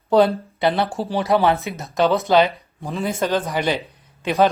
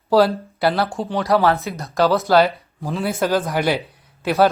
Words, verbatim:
पण त्यांना खूप मोठा मानसिक धक्का बसलाय म्हणून हे सगळं झालंय. तेव्हा